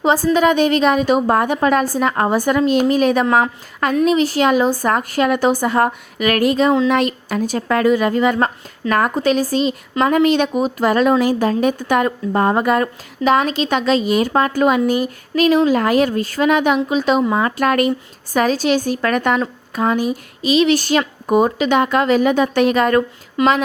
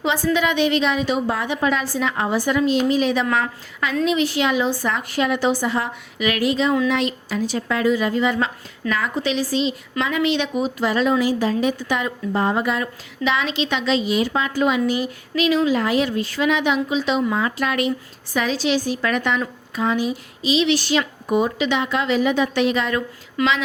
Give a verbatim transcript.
వసుంధరాదేవి గారితో బాధపడాల్సిన అవసరం ఏమీ లేదమ్మా, అన్ని విషయాల్లో సాక్ష్యాలతో సహా రెడీగా ఉన్నాయి అని చెప్పాడు రవివర్మ. నాకు తెలిసి మన మీదకు త్వరలోనే దండెత్తుతారు బావగారు. దానికి తగ్గ ఏర్పాట్లు అన్నీ నేను లాయర్ విశ్వనాథ్ అంకుల్తో మాట్లాడి సరిచేసి పెడతాను. కానీ ఈ విషయం కోర్టు దాకా వెళ్ళదత్తయ్య గారు. మన